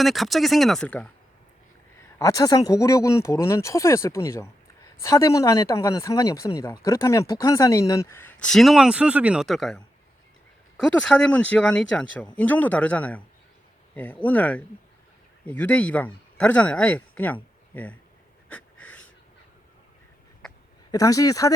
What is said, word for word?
갑자기 생겨났을까? 아차산 고구려군 보루는 초소였을 뿐이죠. 사대문 안의 땅과는 상관이 없습니다. 그렇다면 북한산에 있는 진흥왕 순수비는 어떨까요? 그것도 사대문 지역 안에 있지 않죠. 인종도 다르잖아요. 예, 오늘 유대 이방 다르잖아요. 아예 그냥 예. 당시 사대